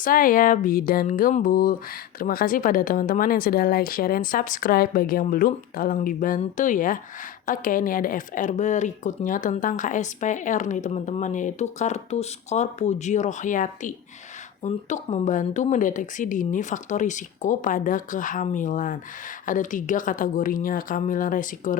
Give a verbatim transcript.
Saya Bidan Gembul. Terima kasih pada teman-teman yang sudah like, share, dan subscribe. Bagi yang belum, tolong dibantu ya. Oke, ini ada F R berikutnya tentang K S P R nih teman-teman, yaitu kartu skor Puji Rohyati untuk membantu mendeteksi dini faktor risiko pada kehamilan. Ada tiga kategorinya: kehamilan resiko